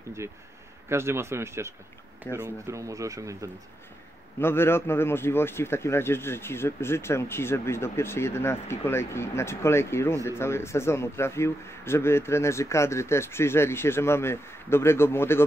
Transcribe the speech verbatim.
indziej. Każdy ma swoją ścieżkę, którą, którą może osiągnąć do nic. Nowy rok, nowe możliwości. W takim razie życzę Ci, że, życzę Ci, żebyś do pierwszej jedenastki kolejki, znaczy kolejki, rundy, całego sezonu trafił, żeby trenerzy kadry też przyjrzeli się, że mamy dobrego, młodego